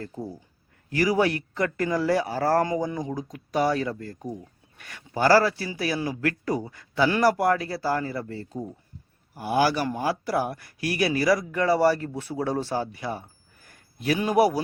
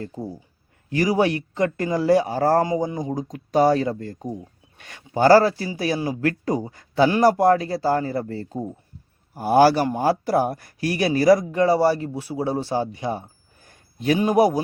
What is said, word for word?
ಬೇಕು. ಇರುವ ಇಕ್ಕಟ್ಟಿನಲ್ಲೇ ಆರಾಮವನ್ನು ಹುಡುಕುತ್ತಾ ಇರಬೇಕು. ಪರರ ಚಿಂತೆಯನ್ನು ಬಿಟ್ಟು ತನ್ನ ಪಾಡಿಗೆ ತಾನಿರಬೇಕು. ಆಗ ಮಾತ್ರ ಹೀಗೆ ನಿರರ್ಗಳವಾಗಿ ಬುಸುಗೊಡಲು ಸಾಧ್ಯ ಎನ್ನುವ